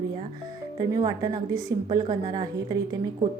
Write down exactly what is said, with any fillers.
तर मी वाटण अगदी सिंपल करणार आहे. तर इथे मी कोथिंबीर